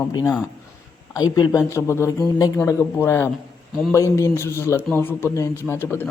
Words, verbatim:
அப்படின்னா ஐபிஎல் மேட்ச்சில் பொறுத்த வரைக்கும் இன்றைக்கி நடக்க போகிற Mumbai Indians versus Lucknow super Jains மேட்சை பற்றி